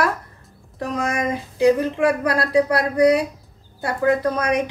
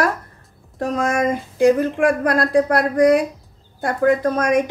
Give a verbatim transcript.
তোমার table cloth বানাতে পারবে। তারপরে তোমার